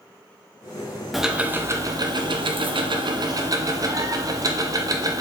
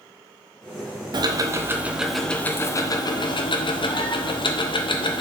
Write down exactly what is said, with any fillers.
(no speech)